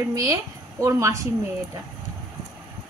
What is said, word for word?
মেয়ে, ওর মাসির মেয়ে এটা।